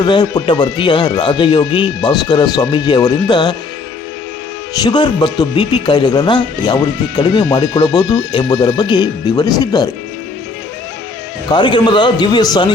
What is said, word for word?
ಪುಟ್ಟಭರ್ತಿಯ ರಾಜಯೋಗಿ ಭಾಸ್ಕರ ಸ್ವಾಮೀಜಿ ಅವರಿಂದ ಶುಗರ್ ಮತ್ತು B P ಕಾಯಿಲೆಗಳನ್ನು ಯಾವ ರೀತಿ ಕಡಿಮೆ ಮಾಡಿಕೊಳ್ಳಬಹುದು ಎಂಬುದರ ಬಗ್ಗೆ ವಿವರಿಸಿದ್ದಾರೆ. ಕಾರ್ಯಕ್ರಮದ ದಿವ್ಯ ಸಾನ್ನಿಧ್ಯ